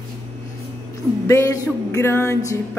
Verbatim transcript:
Um beijo grande.